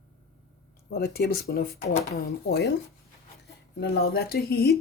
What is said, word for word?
about a tablespoon of um, oil, and allow that to heat.